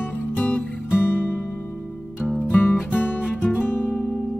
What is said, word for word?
(no speech)